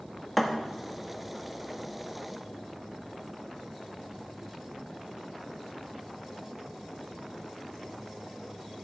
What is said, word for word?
(no speech)